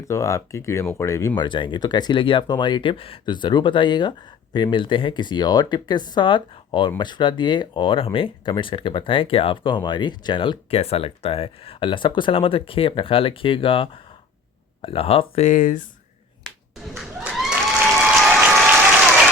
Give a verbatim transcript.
तो आपके कीड़े मकोड़े भी मर जाएंगे। तो कैसी लगी आपको हमारी टिप तो ज़रूर बताइएगा। फिर मिलते हैं किसी और टिप के साथ, और मशवरा दिए और हमें कमेंट्स करके बताएं कि आपको हमारी चैनल कैसा लगता है। अल्लाह सबको सलामत रखे, अपना ख्याल रखिएगा। अल्लाह हाफिज़।